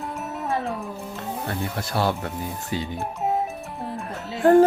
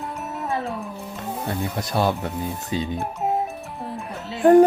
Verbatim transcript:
ฮัลโหลอันนี้เขาชอบแบบนี้สีนี้ฮัลโหล